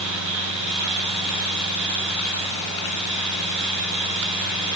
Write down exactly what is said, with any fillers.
(no speech)